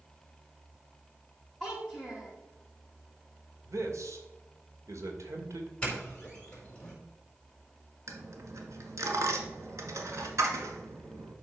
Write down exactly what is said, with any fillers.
This is attempted.